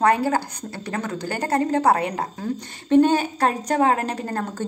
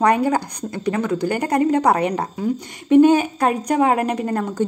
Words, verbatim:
ഭയങ്കര പിന്നെ മൃദുലേൻ്റെ കാര്യം പിന്നെ പറയണ്ട. പിന്നെ കഴിച്ച പാടനെ പിന്നെ നമുക്ക്